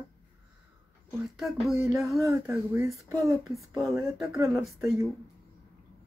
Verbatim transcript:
Вот так бы и лягла, так бы и спала, бы спала. Я так рано встаю.